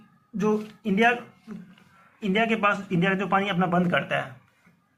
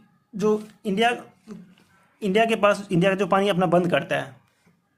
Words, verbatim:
जो India India के पास India का जो पानी अपना बंद करता है,